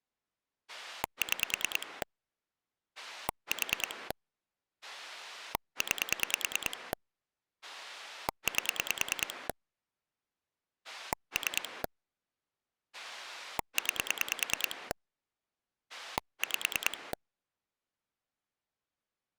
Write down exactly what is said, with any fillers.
(no speech)